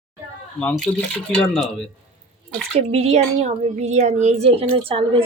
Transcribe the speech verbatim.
মাংস দিচ্ছ কি রান্না হবে? আজকে বিরিয়ানি হবে, বিরিয়ানি। এই যে এখানে চাল ভেজে